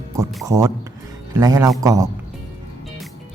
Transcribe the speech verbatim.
กดโค้ดและให้เรากรอก